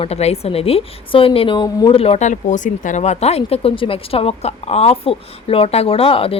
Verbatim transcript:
Rice అనేది. So నేను మూడు లోటాలు పోసిన తర్వాత ఇంకా కొంచెం ఎక్స్ట్రా ఒక హాఫ్ లోటా కూడా